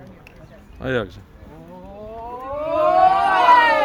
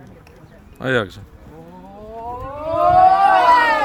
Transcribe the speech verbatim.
А як же?